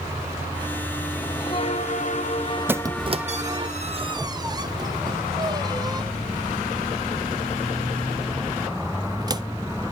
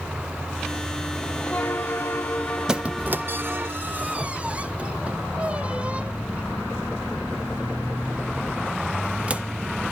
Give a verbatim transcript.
(no speech)